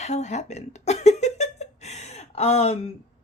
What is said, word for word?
hell happened? um,